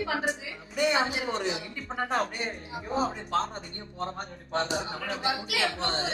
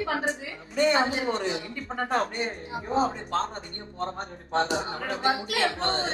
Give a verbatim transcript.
பண்றது அப்படியே வந்து ஒரு இண்டிபெண்டன்ட்டா அப்படியே ஐயோ அப்படியே பாடுறாரு எங்கேயோ போற மாதிரி அப்படி பாடுறாரு நம்மள அப்படியே கூட்டிட்டு போறாரு